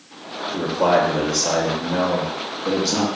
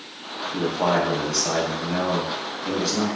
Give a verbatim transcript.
He replied with a decided no, but it was not